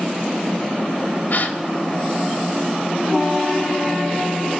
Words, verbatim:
(no speech)